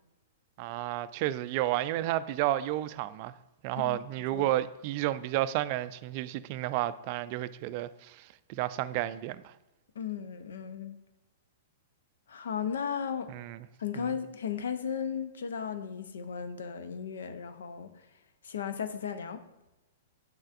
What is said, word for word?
啊，确实有啊，因为它比较悠长嘛。然后嗯，你如果以一种比较伤感的情绪去听的话，当然就会觉得比较伤感一点吧。嗯嗯，好，那嗯很高嗯，很开心知道你喜欢的音乐，然后希望下次再聊。